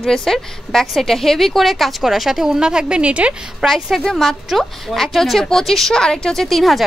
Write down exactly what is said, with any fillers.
ড্রেসের ব্যাক সাইডটা হেভি করে কাজ করা, সাথে ওড়না থাকবে নেটের। প্রাইস থাকবে মাত্র একটা হচ্ছে পঁচিশশো আর একটা হচ্ছে তিন হাজার।